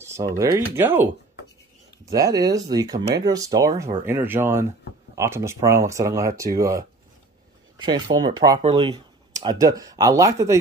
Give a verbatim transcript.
So there you go. That is the Commander of Stars, or Energon Optimus Prime. Like I said, I'm going to have to uh, transform it properly. I, do, I like that they